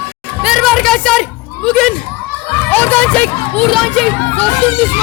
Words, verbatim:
Merhaba arkadaşlar. Bugün oradan çek, buradan çek. Dostum düşman.